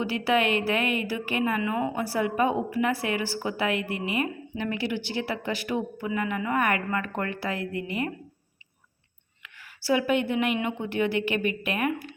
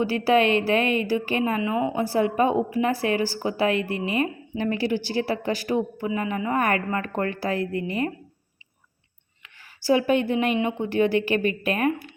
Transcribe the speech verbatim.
ಕುದೀತಾ ಇದೆ. ಇದಕ್ಕೆ ನಾನು ಒಂದು ಸ್ವಲ್ಪ ಉಪ್ಪನ್ನ ಸೇರಿಸ್ಕೊತಾ ಇದ್ದೀನಿ. ನಮಗೆ ರುಚಿಗೆ ತಕ್ಕಷ್ಟು ಉಪ್ಪನ್ನ ನಾನು ಆ್ಯಡ್ ಮಾಡ್ಕೊಳ್ತಾ ಇದ್ದೀನಿ. ಸ್ವಲ್ಪ ಇದನ್ನು ಇನ್ನೂ ಕುದಿಯೋದಕ್ಕೆ ಬಿಟ್ಟೆ.